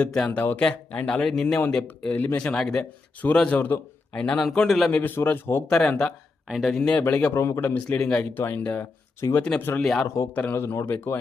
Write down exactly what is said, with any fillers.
ಇರುತ್ತೆ ಅಂತ. Okay, and already ನಿನ್ನೆ ಒಂದು ಎಲಿಮಿನೇಷನ್ ಆಗಿದೆ ಸೂರಜ್ ಅವ್ರದ್ದು. ಆ್ಯಂಡ್ ನಾನು ಅಂದ್ಕೊಂಡಿರಲಿಲ್ಲ ಮೇ ಬಿ ಸೂರಜ್ ಹೋಗ್ತಾರೆ ಅಂತ. ಆ್ಯಂಡ್ ನಿನ್ನೆ ಬೆಳಗ್ಗೆ ಪ್ರೋಮೋ ಕೂಡ ಮಿಸ್ಲೀಡಿಂಗ್ ಆಗಿತ್ತು. ಆ್ಯಂಡ್ ಸೊ ಇವತ್ತಿನ ಎಪಿಸೋಡಲ್ಲಿ ಯಾರು ಹೋಗ್ತಾರೆ ಅನ್ನೋದು ನೋಡಬೇಕು.